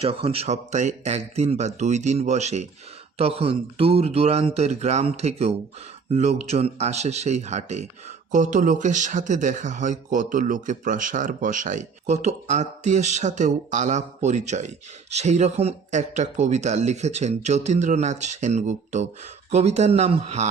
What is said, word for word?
যখন সপ্তাহে একদিন বা দুই দিন বসে তখন দূর দূরান্তের গ্রাম থেকেও লোকজন আসে সেই হাটে। কত লোকের সাথে দেখা হয়, কত লোকে প্রসার বসায়, কত আত্মীয়ের সাথেও আলাপ পরিচয়। সেই রকম একটা কবিতা লিখেছেন যতীন্দ্রনাথ সেনগুপ্ত। কবিতার নাম হাট।